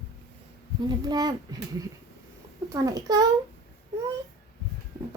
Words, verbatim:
Nalaglag. Paano ikaw? Uy.